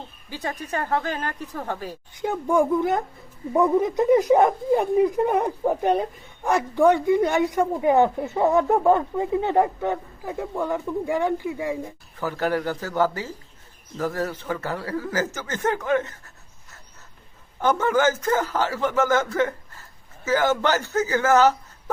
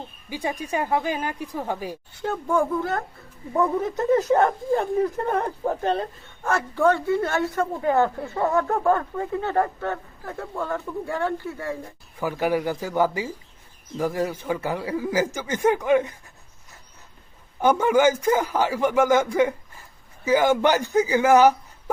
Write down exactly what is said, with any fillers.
বিচার টিচার হবে না কিছু হবে। সে বগুড়া বগুড়া থেকে সে আপনি আপনি হাসপাতালে আট দশ দিন আইসা উঠে আসে, সে আদৌ বাঁচবে কিনা ডাক্তার তাকে বলার কোনো গ্যারান্টি দেয় না। সরকারের কাছে বাদী যাতে সরকার ন্যায্য বিচার করে। আমার হাসপাতালে আছে বাঁচবে কিনা